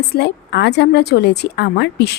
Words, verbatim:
আসলে আজ আমরা চলেছি আমার পিসি